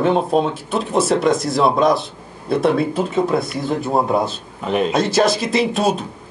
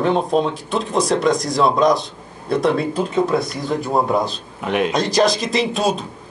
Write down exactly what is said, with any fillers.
Da mesma forma que tudo que você precisa é um abraço, eu também, tudo que eu preciso é de um abraço. Olha aí. A gente acha que tem tudo.